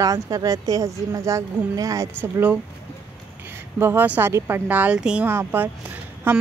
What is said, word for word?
Dance कर रहे थे, हंसी मजाक, घूमने आए थे सब लोग। बहुत सारी पंडाल थी वहाँ पर। हम